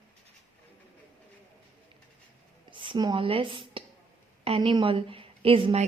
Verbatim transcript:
Smallest animal is my